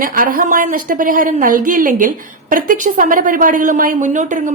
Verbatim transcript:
അർഹമായ നഷ്ടപരിഹാരം നൽകിയില്ലെങ്കിൽ പ്രത്യക്ഷ സമരപരിപാടികളുമായി മുന്നോട്ടിറങ്ങും